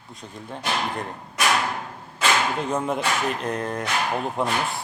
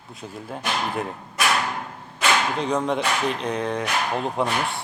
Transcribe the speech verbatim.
Bu şekilde gideri. Bu da gömme şey e, havlu fanımız.